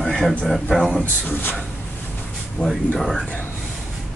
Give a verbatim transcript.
I have that balance of light and dark.